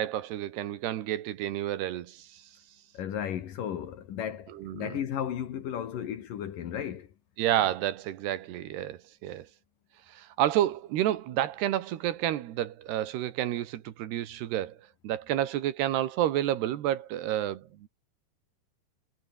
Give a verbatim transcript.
type of sugar cane. We can't get it anywhere else. Right. So that that Mm. is how you people also eat sugarcane, right? Yeah, that's exactly. Yes, yes. Also, you know that kind of sugar can that uh, sugar can use it to produce sugar. That kind of sugar can also available, but uh,